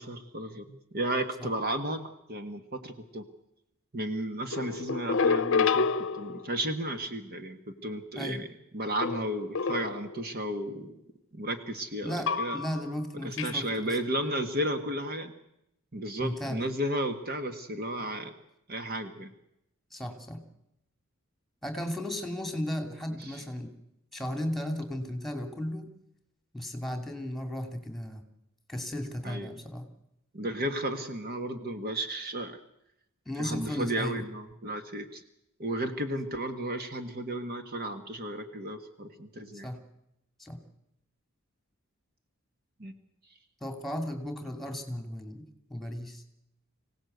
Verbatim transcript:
خلاص. يعني كنت بلعبها يعني من فترة، كنت من مثلا السيزون اللي قبل اللي فات، كنت في ألفين واتنين وعشرين تقريبا، كنت مت- ايوه. يعني بلعبها وبتفرج على متوشة ومركز فيها لا وكده. لا دلوقتي مفيش فكستها وقت شوية، بقيت اصلا. لو منزلها وكل حاجة بالظبط، متابع. منزلها وبتاع، بس اللي هو ع- أي حاجة يعني. صح صح. أنا كان في نص الموسم ده لحد مثلا شهرين ثلاثة كنت متابع كله، بس بعدين مرة واحدة كده كسلت أتابع أيوة، بصراحة. ده غير خلاص إن أنا برضه مبقاش في الموسم حد خلص فاضي أوي أيوه. إنه دلوقتي. وغير كده أنت برضه مبقاش في حد فاضي أوي إنه يتفرج على متوشة ويركز أوي في حوار الفانتازي يعني. صح صح. مم. توقعاتك بكرة الأرسنال وال- وباريس؟